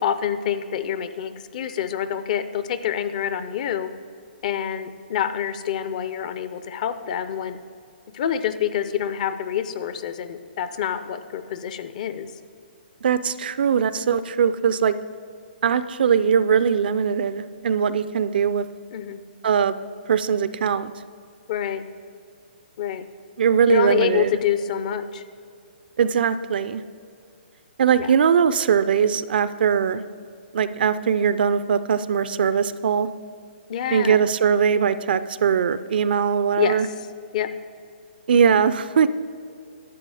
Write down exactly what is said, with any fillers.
often think that you're making excuses, or they'll get they'll take their anger out on you and not understand why you're unable to help them, when it's really just because you don't have the resources and that's not what your position is. That's true. That's so true. Because, like, actually, you're really limited in what you can do with hmm a person's account. Right, right. You're really You're only able to limited. do so much. Exactly. And, like, Yeah. you know those surveys after, like, after you're done with a customer service call, and you get a Yeah. survey by text or email or whatever? Yes. Yep. Yeah. Like,